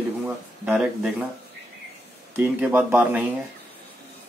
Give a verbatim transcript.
लिखूंगा डायरेक्ट, देखना तीन के बाद बार नहीं है।